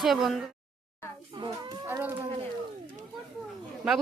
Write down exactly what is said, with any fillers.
বন্ধু বাবু